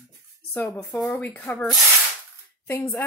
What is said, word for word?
So before we cover things up,